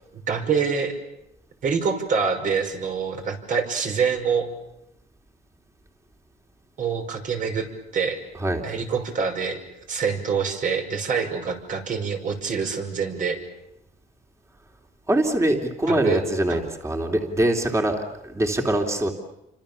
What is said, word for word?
崖、ヘリコプターで、その、なんか大自然を、を駆け巡って、はい。ヘリコプターで戦闘して、で、最後が崖に落ちる寸前で、あれそれ一個前のやつじゃないですか。あの、れ電車から、列車から落ちそう。